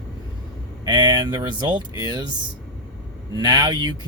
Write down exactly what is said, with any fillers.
And the result is now you can